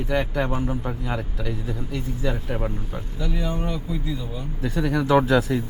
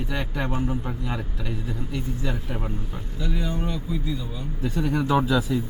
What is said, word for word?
এটা একটা abandon parking, আরেকটা এই যে দেখেন এই দিক দিয়ে আরেকটা অ্যাবান্ডন পার্কিং। তাহলে আমরা কই দিয়ে যাব? দেখছেন এখানে দরজা আছে,